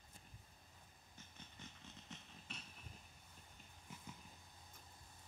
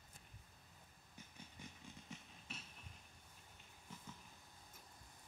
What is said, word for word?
(no speech)